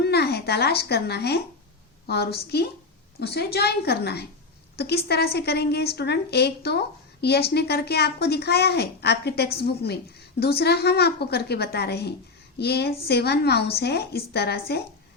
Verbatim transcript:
ढूंढना है, तलाश करना है और उसकी उसे ज्वाइन करना है। तो किस तरह से करेंगे स्टूडेंट? एक तो यश ने करके आपको दिखाया है आपके टेक्स्ट बुक में, दूसरा हम आपको करके बता रहे हैं। ये सेवन माउस है, इस तरह से